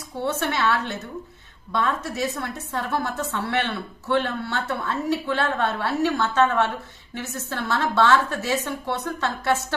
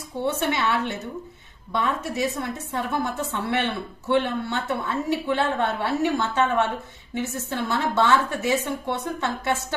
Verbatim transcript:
కోసమే ఆడలేదు. భారతదేశం అంటే సర్వమత సమ్మేళనం, కులం మతం అన్ని కులాల వారు అన్ని మతాల వారు నివసిస్తున్న మన భారతదేశం కోసం తన కష్టం